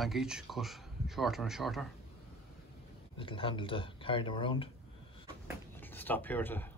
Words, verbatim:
Plank each, cut shorter and shorter. Little handle to carry them around. Stop here to